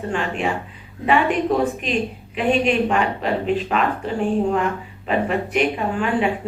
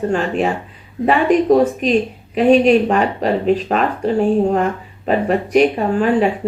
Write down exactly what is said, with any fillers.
सुना दिया। दादी को उसकी कही गई बात पर विश्वास तो नहीं हुआ, पर बच्चे का मन रखने